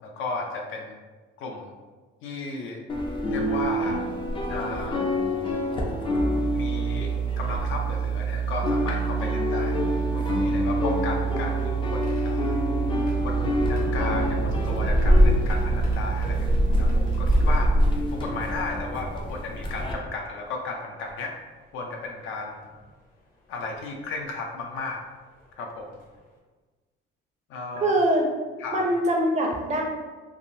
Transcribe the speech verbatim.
แล้วก็อาจจะเป็นกลุ่มที่เรียกว่ามีกำลังทรัพย์เหลือๆเนี่ยก็สามารถเข้าไปเล่นได้พวกนี้เนี่ยก็ป้องกันการถูกคนคนทางการอย่างวัตถุและการเล่นการพนันได้อะไรอย่างนี้นะผมก็คิดว่าถูกกฎหมายได้แต่ว่าก็ควรจะมีการจำกัดแล้วก็การจำกัดเนี้ยควรจะเป็นการอะไรที่เคร่งครัดมากๆครับผมคือมันจำกัดได้